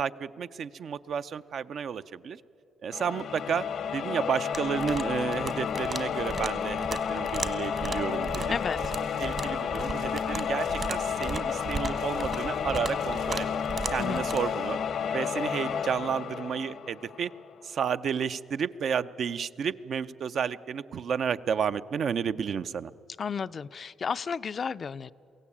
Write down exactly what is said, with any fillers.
takip etmek senin için motivasyon kaybına yol açabilir. Eee, sen mutlaka dedin ya, başkalarının, eee, hedeflerine göre ben de hedeflerimi belirleyebiliyorum dedin. Evet. Tehlikeli buluyorum. Hedeflerin gerçekten senin isteğin olup olmadığını ara ara kontrol et. Kendine sor bunu ve seni heyecanlandırmayı hedefi sadeleştirip veya değiştirip mevcut özelliklerini kullanarak devam etmeni önerebilirim sana. Anladım. Ya, aslında güzel bir öneri.